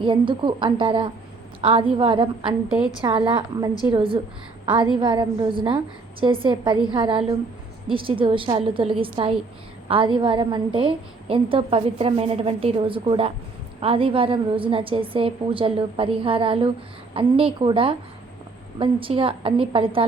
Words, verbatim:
ఎందుకు అంటారా? ఆదివారం అంటే చాలా మంచి రోజు. ఆదివారం రోజున చేసే పరిహారాలు దిష్టి దోషాలు తొలగిస్తాయి. ఆదివారం అంటే ఎంతో పవిత్రమైనటువంటి రోజు కూడా. ఆదివారం రోజున చేసే పూజలు పరిహారాలు అన్నీ కూడా మంచిగా అన్ని ఫలితాలు